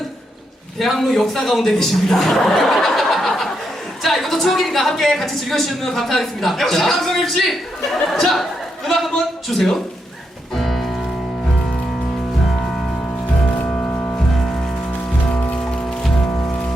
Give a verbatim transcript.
대학로 역사 가운데 계십니다. 자, 이것도 추억이니까 함께 같이 즐겨주시면 감사하겠습니다. 역시 감성 엠씨! 자, 음악 한번 주세요.